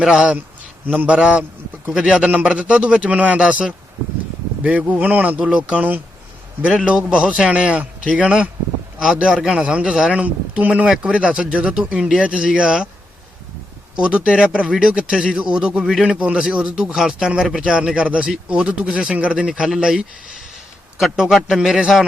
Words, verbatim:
ਮੇਰਾ ਨੰਬਰ ਆ ਕਿਉਂਕਿ ਜਿਆਦਾ ਨੰਬਰ ਦਿੱਤਾ ਤੂੰ ਵਿੱਚ ਮੈਨੂੰ ਐਂ ਦੱਸ ਬੇਵਕੂਫ ਬਣਾਉਣਾ ਤੂੰ ਲੋਕਾਂ ਨੂੰ। ਵੀਰੇ ਲੋਕ ਬਹੁਤ ਸਿਆਣੇ ਆ, ਠੀਕ ਆ ਨਾ, ਆਪਦੇ ਵਰਗਾ ਨਾ ਸਮਝ ਸਾਰਿਆਂ ਨੂੰ। ਤੂੰ ਮੈਨੂੰ ਇੱਕ ਵਾਰੀ ਦੱਸ, ਜਦੋਂ ਤੂੰ ਇੰਡੀਆ 'ਚ ਸੀਗਾ ਉਦੋਂ ਤੇਰਾ ਪਰ ਵੀਡੀਓ ਕਿੱਥੇ ਸੀ? ਤੂੰ ਉਦੋਂ ਕੋਈ ਵੀਡੀਓ ਨਹੀਂ ਪਾਉਂਦਾ ਸੀ, ਉਦੋਂ ਤੂੰ ਖਾਲਿਸਤਾਨ ਬਾਰੇ ਪ੍ਰਚਾਰ ਨਹੀਂ ਕਰਦਾ ਸੀ, ਉਦੋਂ ਤੂੰ ਕਿਸੇ ਸਿੰਗਰ ਦੀ ਨਹੀਂ ਖੱਲ ਲਾਈ। ਘੱਟੋ ਘੱਟ ਮੇਰੇ ਹਿਸਾਬ